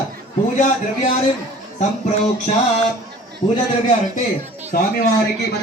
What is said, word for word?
పూజా ద్రవ్యాన్ని సంప్రోక్ష పూజా ద్రవ్యాలు అంటే స్వామివారికి